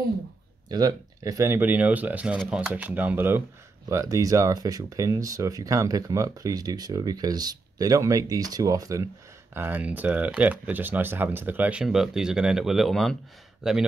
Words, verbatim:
Is it? If anybody knows, let us know in the comment section down below. But these are official pins, so if you can pick them up, please do so, because they don't make these too often. And uh, yeah, they're just nice to have into the collection. But these are going to end up with Little Man. Let me know.